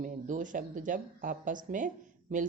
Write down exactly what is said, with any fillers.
में दो शब्द जब आपस में मिल